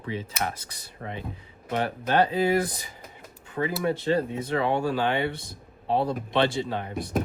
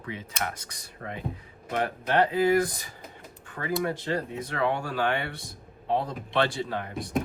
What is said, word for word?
appropriate tasks, right? But that is pretty much it. These are all the knives, all the budget knives.